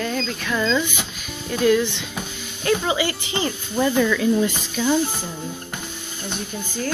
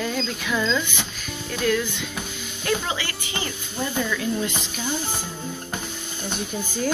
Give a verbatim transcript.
Because it is April eighteenth, weather in Wisconsin. As you can see,